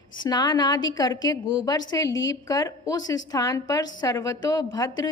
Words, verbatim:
स्नान आदि करके गोबर से लीप कर उस स्थान पर सर्वतोभद्र